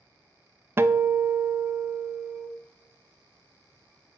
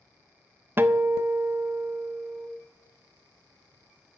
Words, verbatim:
(no speech)